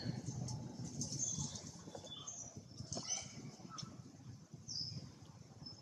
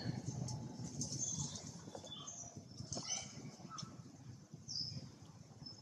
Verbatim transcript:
(no speech)